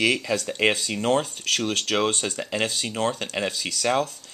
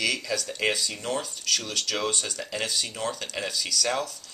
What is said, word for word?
eight has the A F C North, Shoeless Joe's has the N F C North and N F C South,